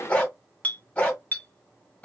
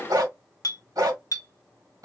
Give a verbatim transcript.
(no speech)